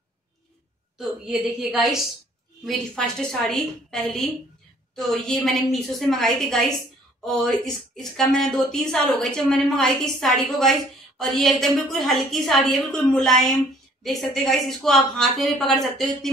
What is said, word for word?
तो ये देखिए गाइस मेरी फर्स्ट साड़ी पहली, तो ये मैंने मीशो से मंगाई थी गाइस, और इस इसका मैंने दो तीन साल हो गए जब मैंने मंगाई थी इस साड़ी को गाइस। और ये एकदम बिल्कुल हल्की साड़ी है, बिल्कुल मुलायम, देख सकते हैं गाइस, इसको आप हाथ में भी पकड़ सकते हो, इतनी